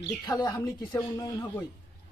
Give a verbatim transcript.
दीक्षालय हमनी किसे उन्नयन होबई।